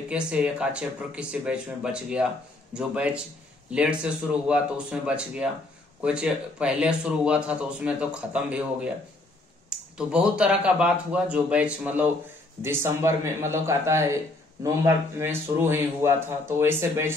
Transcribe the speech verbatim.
कैसे एक आध चैप्टर किसी बैच में बच गया, जो बैच लेट से शुरू हुआ तो उसमें बच गया, कोई पहले शुरू हुआ था तो उसमें तो खत्म भी हो गया। तो बहुत तरह का बात हुआ। जो बैच मतलब दिसंबर में मतलब कहता है नवंबर में शुरू ही हुआ था, तो वैसे बैच